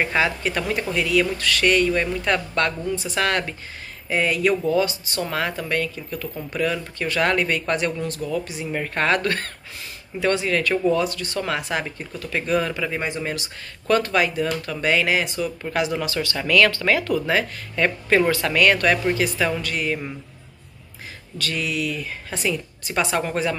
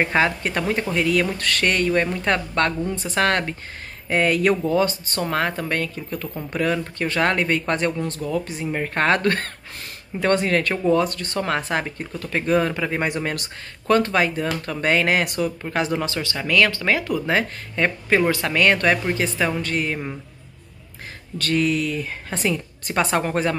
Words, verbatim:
mercado, porque tá muita correria, é muito cheio, é muita bagunça, sabe? É, e eu gosto de somar também aquilo que eu tô comprando, porque eu já levei quase alguns golpes em mercado. Então, assim, gente, eu gosto de somar, sabe? Aquilo que eu tô pegando pra ver mais ou menos quanto vai dando também, né? Por causa do nosso orçamento, também é tudo, né? É pelo orçamento, é por questão de... de, assim, se passar alguma coisa